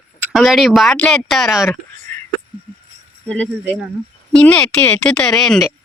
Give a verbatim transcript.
ಅಲ್ಲಡಿ ಬಾಟ್ಲೆ ಎತ್ತವ್ರ ಅವರು ನಾನು ಇನ್ನೇ ಎತ್ತಿ ಎತ್ತುತ್ತಾರೆ ಅಂದೆ